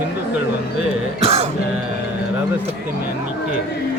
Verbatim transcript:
இந்துக்கள் வந்து ரத சப்தமி அன்னைக்கு